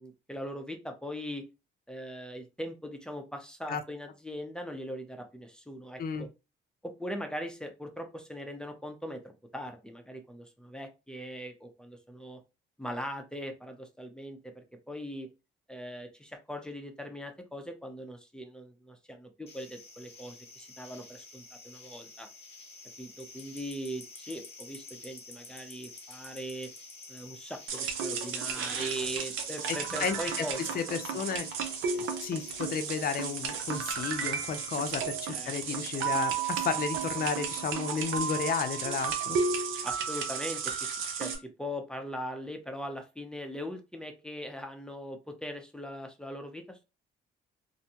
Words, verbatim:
mhmm, che la loro vita poi, ehm, il tempo diciamo passato in Certo. azienda non glielo ridarà più nessuno, Mh. ecco. Oppure magari se purtroppo se ne rendono conto ma è troppo tardi, magari quando sono vecchie o quando sono malate paradossalmente, perché poi, ehm, ci si accorge di determinate cose quando non si non non si hanno più quelle de quelle cose che si davano per scontate una volta, capito? Quindi sì, ho visto gente magari fare, ehm, un sacco di straordinari per E per tu per pensi poi che a cosa? queste persone si si potrebbe dare un consiglio, un qualcosa per cercare di Certo. riuscire a a farle ritornare, diciamo, nel mondo reale tra l'altro? Assolutamente, si s cioè si può parlarli, però alla fine le ultime che hanno potere sulla sulla loro vita s